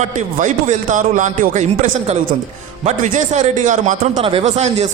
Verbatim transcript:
Party వైపు వెళ్తారు లాంటి ఒక ఇంప్రెషన్ కలుగుతుంది. బట్ విజయసాయి రెడ్డి గారు మాత్రం తన వ్యవసాయం చేసుకుంటారు.